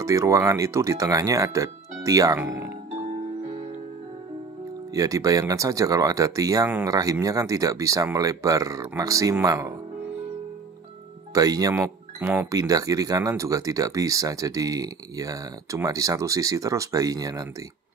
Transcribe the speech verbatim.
Seperti ruangan itu di tengahnya ada tiang. Ya dibayangkan saja kalau ada tiang, rahimnya kan tidak bisa melebar maksimal. Bayinya mau mau pindah kiri kanan juga tidak bisa. Jadi ya cuma di satu sisi terus bayinya nanti.